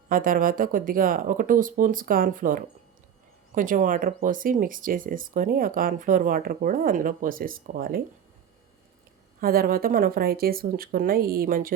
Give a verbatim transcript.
ఆ తర్వాత కొద్దిగా ఒక టూ స్పూన్స్ కార్న్ఫ్లోర్ కొంచెం వాటర్ పోసి మిక్స్ చేసేసుకొని ఆ కార్న్ఫ్లోర్ వాటర్ కూడా అందులో పోసేసుకోవాలి. ఆ తర్వాత మనం ఫ్రై చేసి ఉంచుకున్న ఈ మంచూరియా